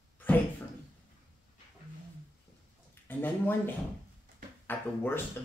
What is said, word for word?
prayed for me. And then one day, at the worst of